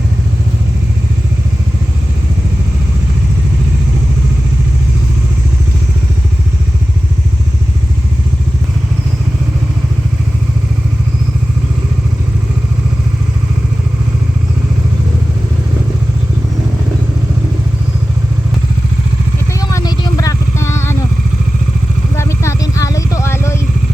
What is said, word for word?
Ito yung ano, ito yung bracket na ano, gamit natin, alloy to alloy.